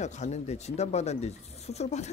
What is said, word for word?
갔는데 진단받았는데 수술 받아야